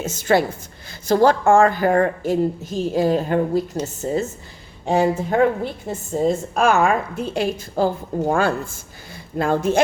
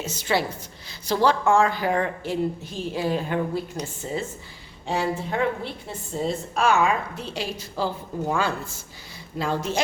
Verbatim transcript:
strength. So what are her in he uh, her weaknesses? And her weaknesses are the Eight of Wands. Now the